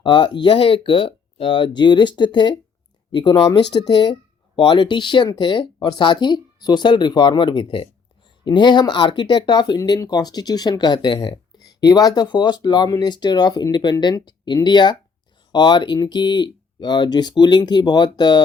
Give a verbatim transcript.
यह एक ज्यूरिस्ट थे, इकोनॉमिस्ट थे, पॉलिटिशियन थे और साथ ही सोशल रिफॉर्मर भी थे। इन्हें हम आर्किटेक्ट ऑफ इंडियन कॉन्स्टिट्यूशन कहते हैं। He was the first law minister of independent India और इनकी जो स्कूलिंग थी बहुत